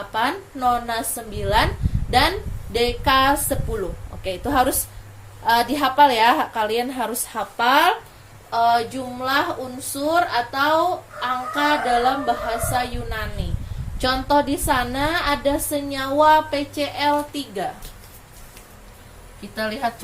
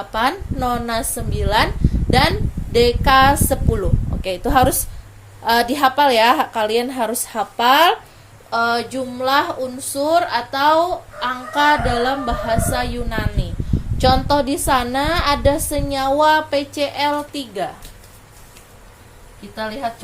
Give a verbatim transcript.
delapan, nona sembilan, dan deka sepuluh. Oke, itu harus uh, dihafal ya. Kalian harus hafal uh, jumlah unsur atau angka dalam bahasa Yunani. Contoh di sana ada senyawa P C L tiga. Kita lihat